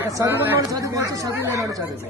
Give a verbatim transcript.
చదువుకున్నాడు చదువుకోవచ్చు, చదువులేనాడు చదువు.